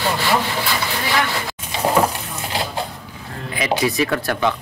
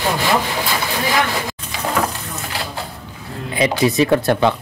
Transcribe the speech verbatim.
Edisi kerja bakti